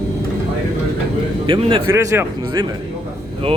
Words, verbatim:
Demin de freze yaptınız değil mi?